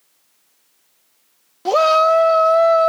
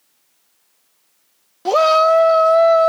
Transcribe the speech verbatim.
What?